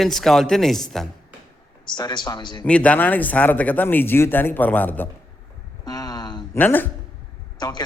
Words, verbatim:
Defence కావాలంటే నేను ఇస్తాను. సరే స్వామీజీ. మీ ధనానికి సార్థకత, మీ జీవితానికి పరమార్థం. నన్ను